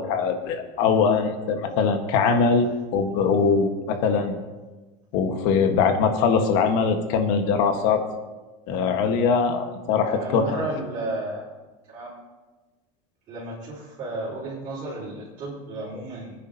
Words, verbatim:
او انت مثلا كعمل ومثلا وفي بعد ما تخلص العمل تكمل دراسات عليا، انت راح تكون ترى لما تشوف وجهة نظر الطب عموما